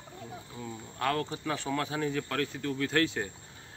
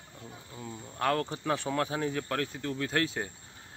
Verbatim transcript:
આ વખતના ચોમાસાની જે પરિસ્થિતિ ઊભી થઈ છે